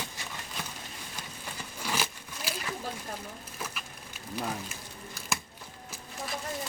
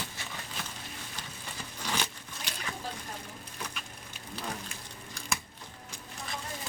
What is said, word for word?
May ikubag ka mo? Man. Papakala.